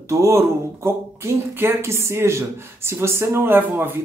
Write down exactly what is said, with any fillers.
touro, quem quer que seja, se você não leva uma vida